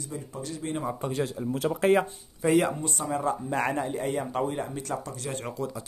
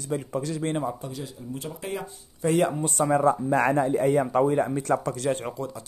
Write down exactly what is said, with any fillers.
بالنسبة للباكجاج، بينما الباكجاج المتبقية فهي مستمرة معنا لأيام طويلة مثل باكجاج عقود